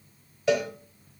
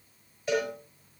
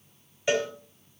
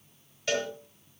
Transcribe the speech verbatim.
(no speech)